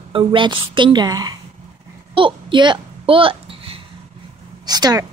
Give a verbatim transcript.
a red stinger. Oh, yeah, what? Start.